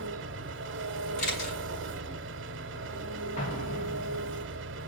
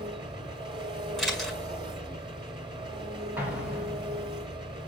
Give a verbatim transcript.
(no speech)